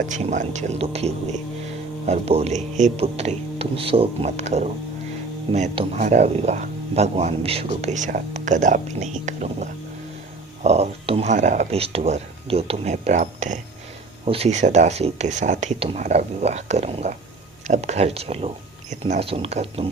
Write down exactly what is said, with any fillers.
हिमांचल दुखी हुए और बोले, हे पुत्री, तुम शोक मत करो, मैं तुम्हारा विवाह भगवान विष्णु के साथ कदापि नहीं करूँगा और तुम्हारा अभिष्ट वर जो तुम्हें प्राप्त है उसी सदाशिव के साथ ही तुम्हारा विवाह करूँगा। अब घर चलो। इतना सुनकर तुम